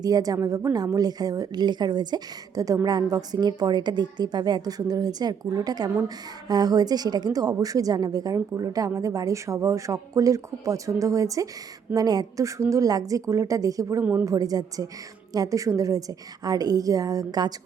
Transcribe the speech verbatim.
দিয়া জামাইবাবু নামও লেখা লেখা রয়েছে। তো তোমরা আনবক্সিংয়ের পর এটা দেখতেই পাবে, এত সুন্দর হয়েছে। আর কুলোটা কেমন হয়েছে সেটা কিন্তু অবশ্যই জানাবে, কারণ কুলোটা আমাদের বাড়ির সব সকলের খুব পছন্দ হয়েছে। মানে এত সুন্দর লাগছে কুলোটা দেখে, পুরো মন ভরে যাচ্ছে, এত সুন্দর হয়েছে। আর এই গাছ